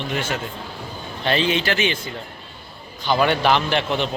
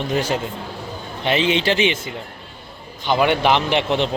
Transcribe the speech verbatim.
বন্ধুদের সাথে। হ্যাঁ এইটাতেই এসেছিল। খাবারের দাম দেখ কত